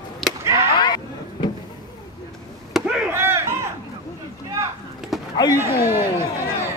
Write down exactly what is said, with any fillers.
아이고.